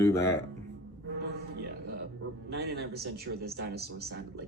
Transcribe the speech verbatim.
do that. Yeah, uh, we're ninety-nine percent sure this dinosaur sounded like